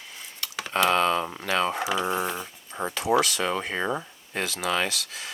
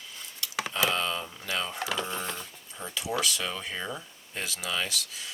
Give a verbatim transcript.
Um, now her her torso here is nice.